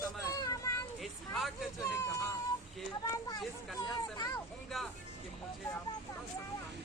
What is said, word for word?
समय इसहाक जो है कहा कि इस कन्या से मैं कहूँगा कि मुझे आप